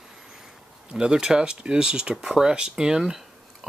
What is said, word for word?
Another test is, is to press in